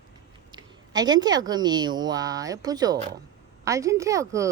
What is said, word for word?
알젠티아 금이, 우와, 예쁘죠? 알젠티아 금.